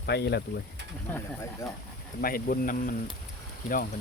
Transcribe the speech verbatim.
ไปแล้วตัวมาเห็นบุญนำมันพี่น้อง